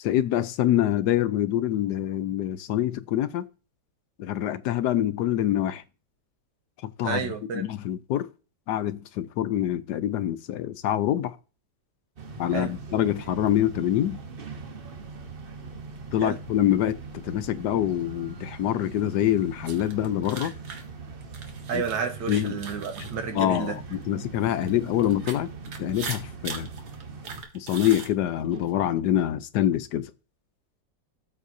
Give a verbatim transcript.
سقيت بقى السمنه داير ما يدور ال- ال- صينيه الكنافه، غرقتها بقى من كل النواحي، حطها ايوه فاهم. في الفرن. قعدت في الفرن تقريبا س- ساعه وربع على حلو. درجه حراره مية وتمانين. حلو. طلعت ولما بقت تتماسك بقى وتحمر كده زي المحلات بقى اللي بره. ايوه انا عارف الوش اللي بيبقى محمر الجميل اه، ده. كنت ماسكها بقى اقلب. اول لما طلعت كنت اقلبها في في صينيه كده مدوره عندنا ستانلس كده.